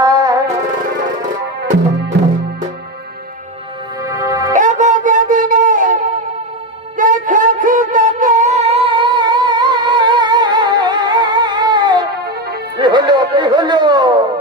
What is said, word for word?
কি হলো কি হলো